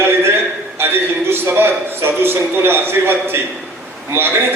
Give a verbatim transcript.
આજે હિન્દુ સમાજ સાધુ સંતોના આશીર્વાદથી માગણી